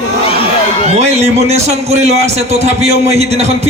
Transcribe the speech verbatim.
মই লিমিনেশ্যন কৰি লোৱা আছে, তথাপিও মই সিদিনাখন